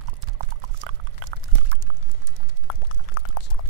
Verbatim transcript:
(no speech)